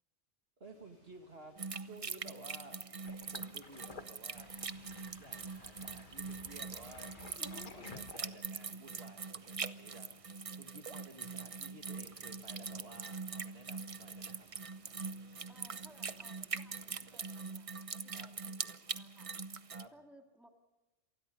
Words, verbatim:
เอ้ยคุณกิฟต์ครับช่วงนี้แบบว่าผมไปดูแล้วแบบว่าอยากหาสถานที่ไปเที่ยวแบบว่าขอใจจากงานวุ่นวายในตอนนี้นะคุณกิฟต์พอจะมีสถานที่ที่ตัวเองเคยไปแล้วแบบว่าเอามาแนะนำหน่อยได้ไหมครับก็คือ